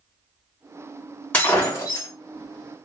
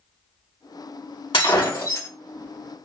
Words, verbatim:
(no speech)